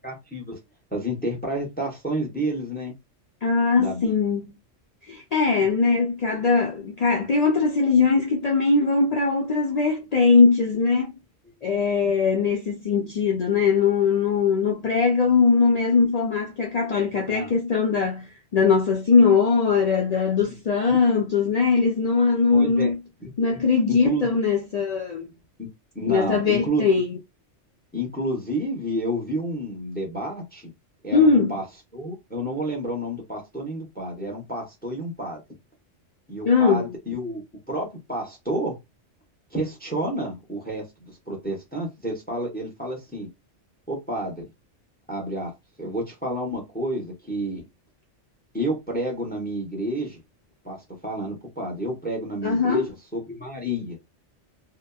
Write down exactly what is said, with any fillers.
significativas, as interpretações deles, né? Ah, Da Bíblia. sim. É, né? Cada, ca- tem outras religiões que também vão para outras vertentes, né? É, nesse sentido, né? Não, não, não pregam no mesmo formato que a católica. Até a Ah, questão da, da Nossa Senhora, da, dos santos, né? Eles não, não, pois não, é. não acreditam Inclu, nessa, nessa não, inclu, vertente. inclusive, eu vi um debate, era um Hum, pastor, eu não vou lembrar o nome do pastor nem do padre, era um pastor e um padre. E o hum, padre, e o, o próprio pastor questiona o resto dos protestantes, eles fala, ele fala assim, ô padre, abre aspas, eu vou te falar uma coisa que eu prego na minha igreja, pastor falando para o padre, eu prego na minha aham, igreja sobre Maria.